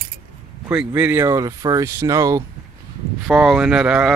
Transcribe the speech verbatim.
quick video of the first snow falling at our